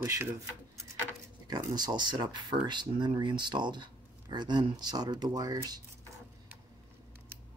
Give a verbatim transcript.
We should have gotten this all set up first and then reinstalled, or then soldered the wires.